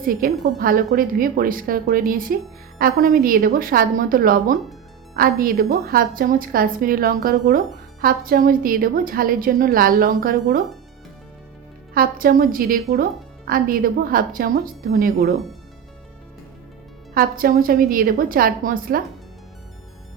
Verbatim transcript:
Chicken খুব ভালো করে ধুয়ে পরিষ্কার করে নিয়েছি। এখন আমি দিয়ে দেবো স্বাদ মতো লবণ আর দিয়ে দেবো হাফ চামচ কাশ্মীরি লঙ্কার গুঁড়ো, হাফ চামচ দিয়ে দেবো ঝালের জন্য লাল লঙ্কার গুঁড়ো, হাফ চামচ জিরে গুঁড়ো আর দিয়ে দেবো হাফ চামচ ধনে গুঁড়ো, হাফ চামচ আমি দিয়ে দেবো চাট মশলা।